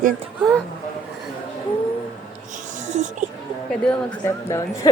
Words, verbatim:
Kedua mag-step down.